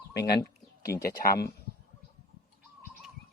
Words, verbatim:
ไม่งั้นกิ่งจะช้ำ